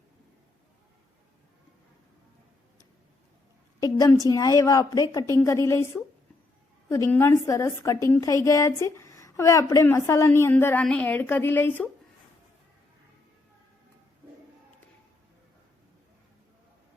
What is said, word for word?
એકદમ ઝીણા એવા આપણે કટિંગ કરી લઈશું. તો રીંગણ સરસ કટિંગ થઈ ગયા છે. હવે આપણે મસાલાની અંદર આને એડ કરી લઈશું.